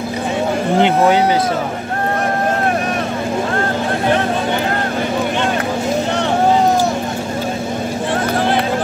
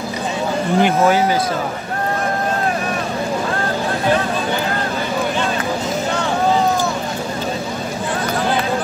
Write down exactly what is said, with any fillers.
Nihoi mesela.